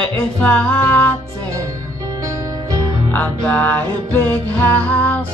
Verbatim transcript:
If I dare, I'd buy a big house